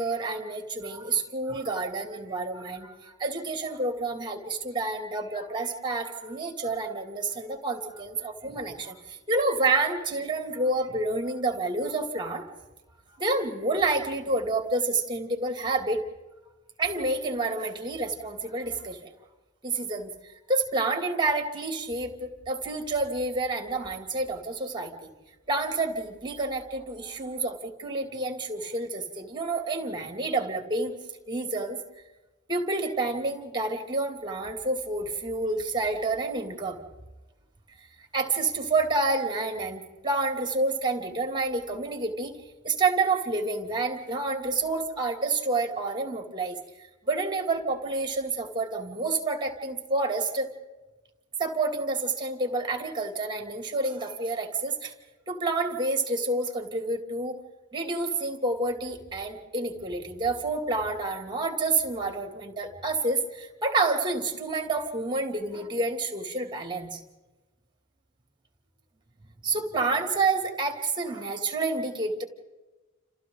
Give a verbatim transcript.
and nurturing school garden environment. Education program help students develop respect for nature and understand the consequence of human action. You know, when children grow up learning the values of land, they are more likely to adopt the sustainable habit and make environmentally responsible discussion, decisions. Thus, plant indirectly shape the future behavior and the mindset of the society. Plants are deeply connected to issues of equality and social justice. You know, in many developing regions, people depending directly on plants for food, fuel, shelter, and income. Access to fertile land and plant resource can determine a community standard of living. When plant resources are destroyed or immobilized, vulnerable populations suffer the most. Protecting forest, supporting the sustainable agriculture and ensuring the fair access to plant-based resource contribute to reducing poverty and inequality. Therefore, plants are not just environmental assets but also instrument of human dignity and social balance. So plants as acts a natural indicator